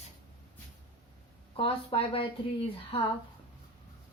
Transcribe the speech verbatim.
cos pi by three is half,